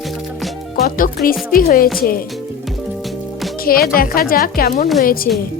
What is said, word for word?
কত ক্রিস্পি হয়েছে, খেয়ে দেখা যাক কেমন হয়েছে।